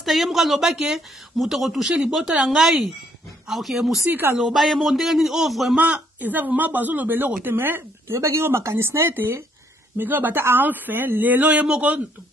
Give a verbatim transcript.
ye muka loba ke mutoko toucher libota la ngai ok musika loba ye mondenge ni oh vraiment eza vraiment bazo lobelo kote mais to yeba ki yo makanisi na ete mais que bata enfin lelo ye moko